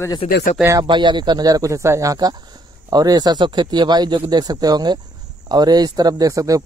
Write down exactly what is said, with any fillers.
जैसे देख सकते हैं आप भाई, आगे का नज़ारा कुछ ऐसा है यहाँ का। और ये सरसों खेती है भाई, जो कि देख सकते होंगे। और ये इस तरफ देख सकते हो